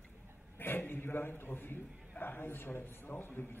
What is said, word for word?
Évidemment, trophile, pareil sur la distance, de huit